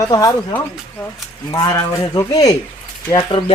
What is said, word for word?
તો સારું છે હો. મારા વડે જો કે ટ્રેક્ટર